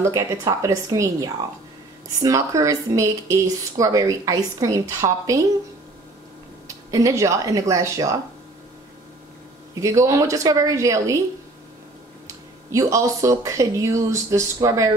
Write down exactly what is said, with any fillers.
Look at the top of the screen, y'all. Smuckers make a strawberry ice cream topping in the jar, in the glass jar. You could go on with the strawberry jelly. You also could use the strawberry